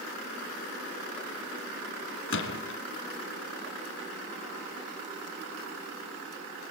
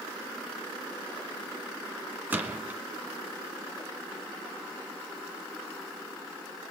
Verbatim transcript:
(no speech)